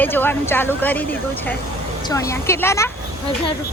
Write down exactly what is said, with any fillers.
જોવાનું ચાલુ કરી દીધું છે. ચોણિયા કેટલાના? હજાર રૂપિયા.